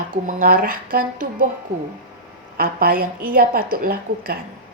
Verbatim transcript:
Aku mengarahkan tubuhku, apa yang ia patut lakukan